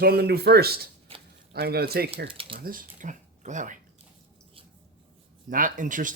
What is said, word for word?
So I'm going to do first. I'm going to take here. Want this? Come on. Go that way. Not interested.